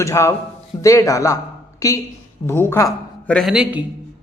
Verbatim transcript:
सुझाव दे डाला कि भूखा रहने की